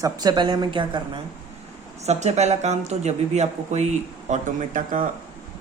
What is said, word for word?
सबसे पहले हमें क्या करना है, सबसे पहला काम तो जब भी आपको कोई ऑटोमेटा का